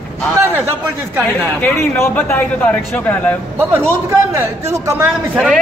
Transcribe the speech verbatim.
सब कुछ जिसका केड़ी नौबत आई तो तारिक शो पे हलायो बाबा रोज कर न जो कमाण में शर्म